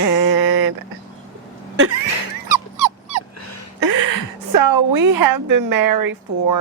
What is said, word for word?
And so we have been married for